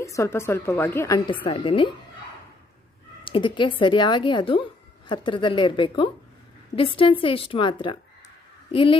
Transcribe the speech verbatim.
ಸ್ವಲ್ಪ ಸ್ವಲ್ಪವಾಗಿ ಅಂಟಿಸ್ತಾ ಇದ್ದೀನಿ. ಇದಕ್ಕೆ ಸರಿಯಾಗಿ ಅದು ಹತ್ತಿರದಲ್ಲೇ ಇರಬೇಕು. ಡಿಸ್ಟೆನ್ಸ್ ಇಷ್ಟು ಮಾತ್ರ. ಇಲ್ಲಿ